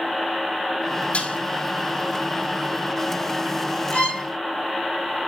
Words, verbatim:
(no speech)